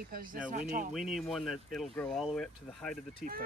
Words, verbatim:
Because no, we need tall. we need one that it'll grow all the way up to the height of the teapot.